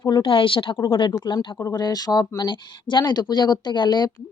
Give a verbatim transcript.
ফুল উঠে এসে ঠাকুর ঘরে ঢুকলাম। ঠাকুর ঘরে সব মানে জানোই তো পূজা করতে গেলে